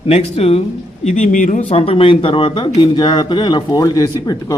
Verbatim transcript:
Next ఇది మీరు సొంతమైన తర్వాత దీన్ని జాగ్రత్తగా ఇలా ఫోల్డ్ చేసి పెట్టుకోవాలి.